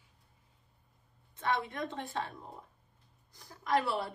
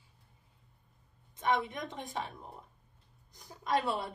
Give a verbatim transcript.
წავიდა დღეს არ მოვა. არ მოვა